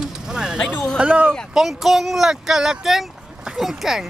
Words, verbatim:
ให้ดูฮัลโหลกงกงหลักกันละแกงกุ้งแข่ง